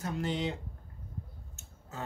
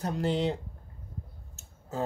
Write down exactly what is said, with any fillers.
हमने